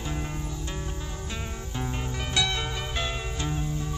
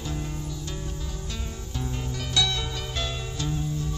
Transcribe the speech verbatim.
(no speech)